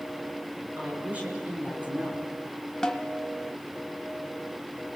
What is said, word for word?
Our bishop in Latinum.